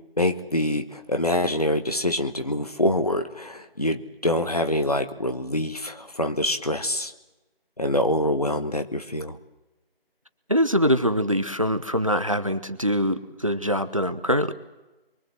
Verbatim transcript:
make the imaginary decision to move forward, you don't have any like relief from the stress and the overwhelm that you feel? It is a bit of a relief from from not having to do the job that I'm currently